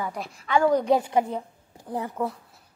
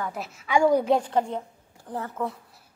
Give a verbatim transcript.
आता है। आप लोग गेस कर दिया, मैं आपको